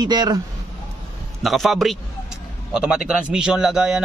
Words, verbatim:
liter, naka fabric, automatic transmission, lagayan